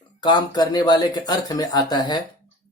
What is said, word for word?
काम करने वाले के अर्थ में आता है।